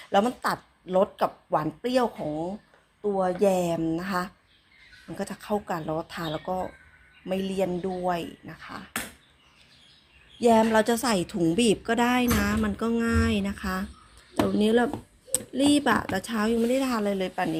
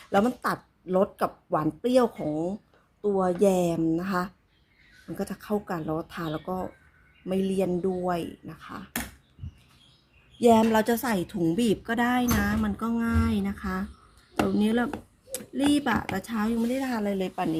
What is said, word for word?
แล้วมันตัดรสกับหวานเปรี้ยวของตัวแยมนะคะมันก็จะเข้ากันแล้วทานแล้วก็ไม่เลี่ยนด้วยนะคะแยมเราจะใส่ถุงบีบก็ได้นะมันก็ง่ายนะคะแต่วันนี้เรารีบอะแต่เช้ายังไม่ได้ทานเลยเลยป่านนี้